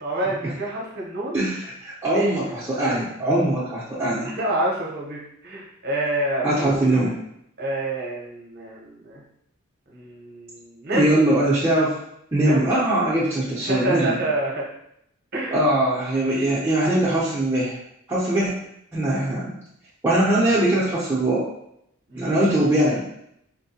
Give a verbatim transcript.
تمام، في حرف النون. عمرك راح توقعني، عمرك راح توقعني. عاش يا صديقي. آه هات حرف النون. آه ن- ن- نمر. يلا انا مش عارف. نمر. نمر. اه جبت الصوت نمر. اه يعني هنبدا حرف الب. حرف الب. احنا احنا وانا احنا قبل كده في حرف الواو. انا قلت ربيعي.